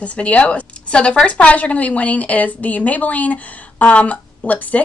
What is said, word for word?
this video. So the first prize you're going to be winning is the Maybelline um, lipstick.